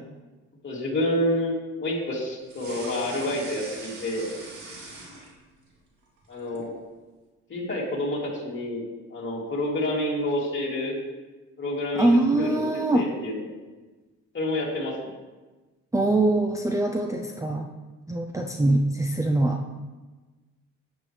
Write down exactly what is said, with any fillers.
と自分も一個その、まあ、アルバイトやっていて、あの、小さい子供たちに、あの、プログラミングを教える、プログラあミングスクールの先生っあ、ていうの、それもやってますね。おー、それはどうですか？子供たちに接するのは。